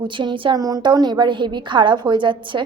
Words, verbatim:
গুছিয়ে নিচ্ছি। আর মনটাও না এবারে হেভি খারাপ হয়ে যাচ্ছে।